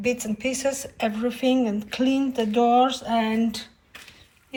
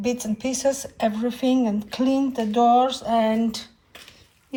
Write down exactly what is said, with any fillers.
bits and pieces, everything, and cleaned the doors and